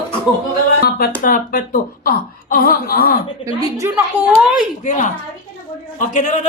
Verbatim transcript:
Dapat, dapat to. Ah, ah, ah. Nag-video na ko, oy. Okay na. Okay na.